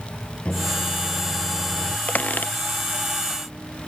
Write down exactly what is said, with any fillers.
(no speech)